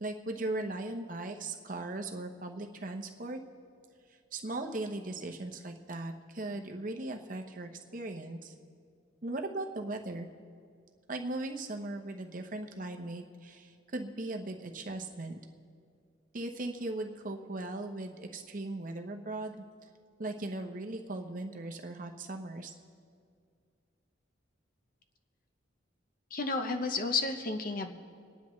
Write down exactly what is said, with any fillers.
Like, would you rely on bikes, cars, or public transport? Small daily decisions like that could really affect your experience. And what about the weather? Like moving somewhere with a different climate could be a big adjustment. Do you think you would cope well with extreme weather abroad? Like, you know, really cold winters or hot summers? You know, I was also thinking